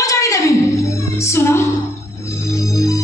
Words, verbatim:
जानी देवी सुना